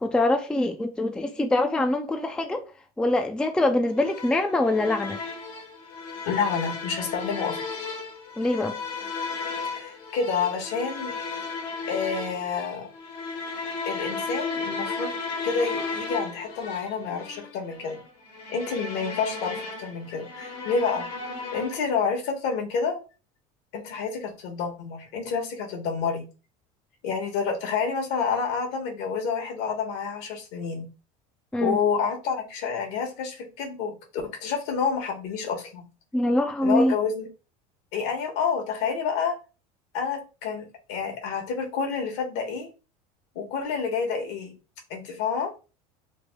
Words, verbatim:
وتعرفي وت وتحسي تعرفي عنهم كل حاجة، والّا دي هتبقى بالنسبة لِك نعمة والّا لعنة؟ لا، لا، مش هاستخدمه أصلًا. ليه بقى؟ كده علشان آآ الإنسان المفروض كده ي ييجي عند حتّة معيّنة وما يعرفش أكتر من كده. أنتِ ما ينفعش تعرفي أكتر من كده. ليه بقى؟ أنتِ لو عرفتِ أكتر من كده، أنتِ حياتِك هتتدمر، أنتِ نفسِك هتتدمري. يعني دل تخيّلي مثلًا أنا قاعدة متجوّزة واحد وقاعدة معاه عشر سنين، إمم. وقعدتوا على كش جهاز كشف الكدب واكت واكتشفت إن هو ما حبّنيش أصلًا، يا اللي هو لهوي! اتجوّزني. يعني آه، تخيّلي بقى أنا كان يعني هاعتبر كل اللي فات ده إيه، وكل اللي جاي ده إيه، أنتِ فاهمة؟